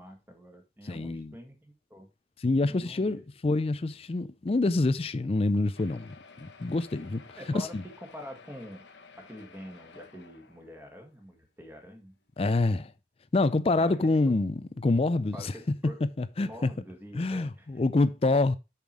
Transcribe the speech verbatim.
Massa agora. Em algum Sim. streaming que indicou. Sim, acho que eu assisti, No... foi, acho que eu assisti, num desses eu assisti, não lembro onde foi não. Gostei, viu? É, falaram Assim, que comparado com aquele Venom e aquele Mulher-Aranha, Mulher Teia-Aranha, é. Não, comparado falaram que eles estão. com, com Falaram Morbius, que eles foram. Morbius, isso, é. ou com Thor,